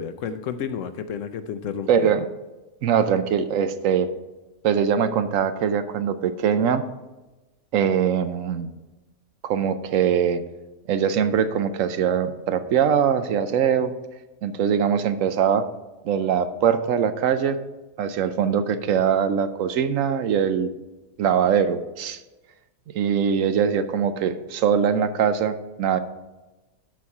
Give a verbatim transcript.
Continúa, qué pena que te interrumpí. Pero, no, tranquilo, este, pues ella me contaba que ella cuando pequeña, em, como que ella siempre como que hacía, trapeaba, hacía aseo, entonces digamos empezaba de la puerta de la calle hacia el fondo que queda la cocina y el lavadero. Y ella decía como que sola en la casa, nada